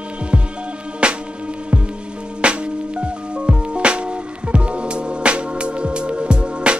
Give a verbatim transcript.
(no speech)